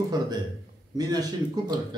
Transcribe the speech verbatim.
Kufr de. Mina shin kufr.